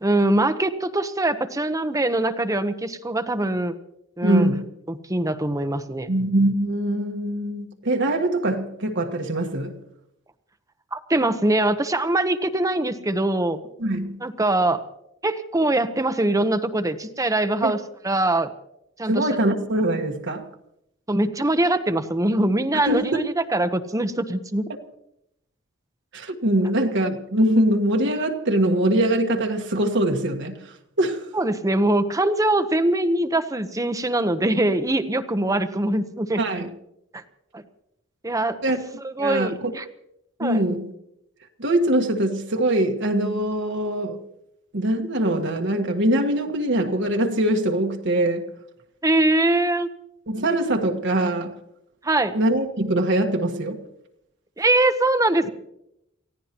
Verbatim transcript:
うん、マーケットとしてはやっぱ中南米の中ではメキシコが多分、ううん。ん、大きいんだと思いますうね。ん。え、ライブとか結構あったりします？は合ってますね。私あんまり行けてないんですけど、い。なんか、結構やってますよ。いろんなとこで。ちっちゃいライブハウえ、スから、ちゃんすごいとした楽しそうじゃないですか。とめっちゃ盛り上がってます。もうみんなノリノリだから、こっちの人たち。うん、なんか、うん盛り上がってるの盛り上がり方がすごそうですよね。そうですね。もう感情を前面に出す人種なので、いい、良くも悪くもですね。はい。いや、で、すいや、ごい。こ、うはい。ん。ドイツの人たちすごい、あのーなんだろうな、なんか南の国に憧れが強い人が多くて、ええサルサとか、はい。習いに行くの流行ってますよ。ええそうなんです。